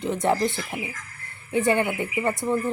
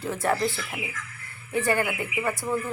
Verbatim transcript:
যাবে সেখানে। এই জায়গাটা দেখতে পাচ্ছ বন্ধুরা।